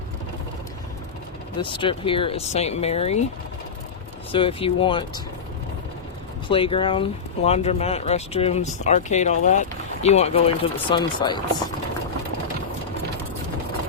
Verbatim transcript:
This strip here is Saint Mary. So if you want playground, laundromat, restrooms, arcade, all that, you want going to the Sun sites.